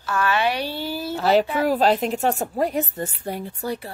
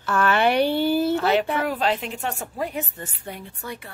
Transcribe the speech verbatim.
I like I approve. That. I think it's awesome. What is this thing? It's like a